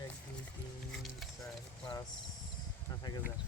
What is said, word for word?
এক দুই তিন চার পাঁচ হাজার